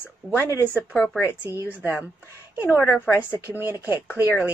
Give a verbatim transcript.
when it is appropriate to use them in order for us to communicate clearly